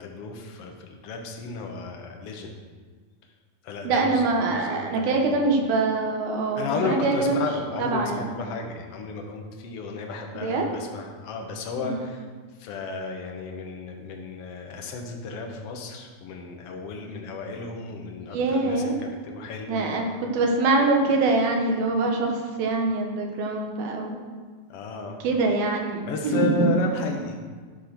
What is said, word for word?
له في في الراب scene هو legend فلأ لأ أنا ما مش مش أنا كده، كده مش ب أنا عمري ما أنا كده، كنت كده باسمع له، مش عمري ما تابعة سمعت يعني. له حاجة يعني، عمري ما كنت في أغنية باحبها له بجد؟ باسمعها، آه، بس هو إمم. ف يعني من من أساتذة الراب في مصر، ومن أول من أوائلهم، ومن أكتر الناس اللي ياه! كانوا بيكتبوا حلو أنا و كنت باسمع له كده يعني، اللي هو بقى شخص يعني underground بقى آه، وكده يعني. بس راب حقيقي.